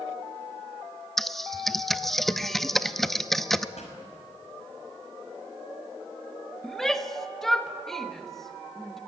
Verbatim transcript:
Mister Penis und